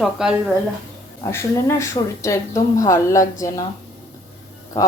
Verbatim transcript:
সকালবেলা আসলে না শরীরটা একদম ভাল লাগছে না।